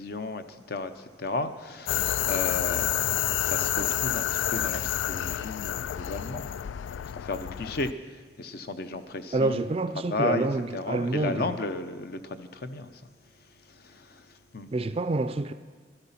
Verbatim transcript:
et cetera, et cetera, euh, ça se retrouve un petit peu dans la psychologie globalement, sans faire de clichés. Et ce sont des gens précis, alors j'ai pas l'impression que la langue et cetera. Et la langue le, le traduit très bien, ça. Mais j'ai pas l'impression que